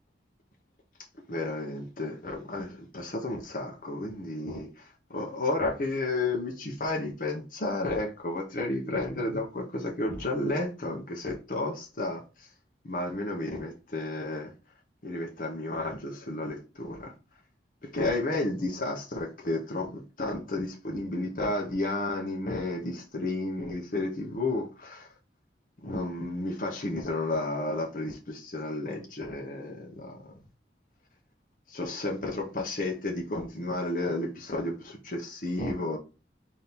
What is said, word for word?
veramente, è passato un sacco, quindi o- ora che mi ci fai ripensare, ecco, potrei riprendere da qualcosa che ho già letto, anche se è tosta, ma almeno mi rimette, mi rimette a mio agio sulla lettura. Perché ahimè il disastro è che trovo tanta disponibilità di anime, di streaming, di serie T V, non mi facilitano la, la predisposizione a leggere. La... C'ho sempre troppa sete di continuare le- l'episodio successivo.